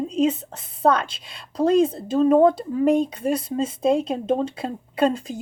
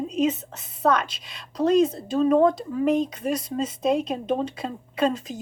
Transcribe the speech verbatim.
is such. Please do not make this mistake and don't con- confuse